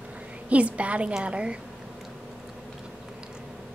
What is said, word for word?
He's batting at her.